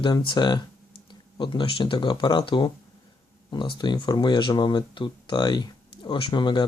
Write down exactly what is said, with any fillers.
siedem C odnośnie tego aparatu. U nas tu informuje, że mamy tutaj osiem megapikselów